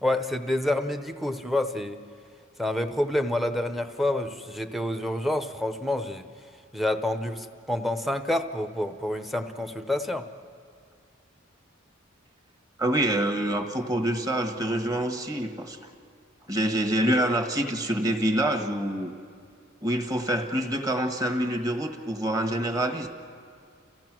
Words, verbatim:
Ouais, c'est des déserts médicaux, tu vois, c'est c'est un vrai problème. Moi, la dernière fois, j'étais aux urgences, franchement, j'ai j'ai attendu pendant cinq heures pour, pour, pour une simple consultation. Ah oui, euh, à propos de ça, je te rejoins aussi parce que j'ai j'ai- j'ai lu un article sur des villages où, où il faut faire plus de quarante-cinq minutes de route pour voir un généraliste.